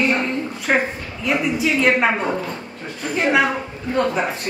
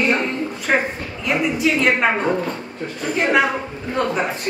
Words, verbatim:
Jeden dzień jedna minuta. Jedna minuta.